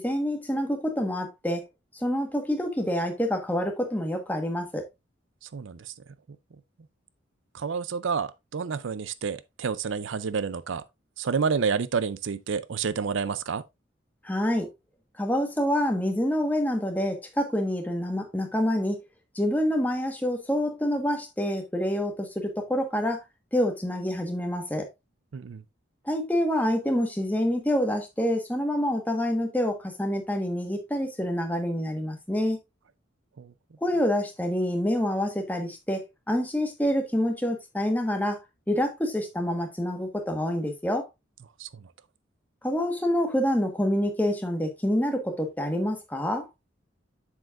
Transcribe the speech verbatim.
線につなぐこともあって、その時々で相手が変わることもよくあります。そうなんですね。ほうほうほう。カワウソがどんな風にして手をつなぎ始めるのか、それまでのやりとりについて教えてもらえますか？はい。カワウソは水の上などで近くにいるなま仲間に自分の前足をそーっと伸ばして触れようとするところから手をつなぎ始めます。うんうん。大抵は相手も自然に手を出して、そのままお互いの手を重ねたり握ったりする流れになりますね。ほうほう。声を出したり、目を合わせたりして、安心している気持ちを伝えながら、リラックスしたままつなぐことが多いんですよ。あ、そうなんだ。カワウソの普段のコミュニケーションで気になることってありますか？